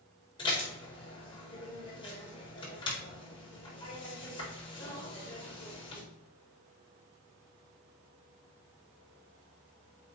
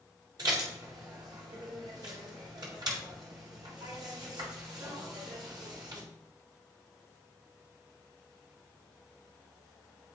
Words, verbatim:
(no speech)